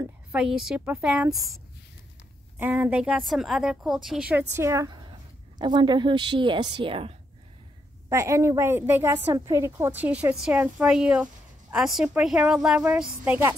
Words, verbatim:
for you super fans. And they got some other cool t-shirts here. I wonder who she is here. But anyway, they got some pretty cool t-shirts here. And for you uh, superhero lovers, they got